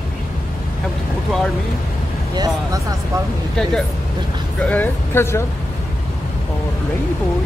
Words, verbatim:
Have to go to army? Yes, uh, let's ask about me. Ketchup or rainbow.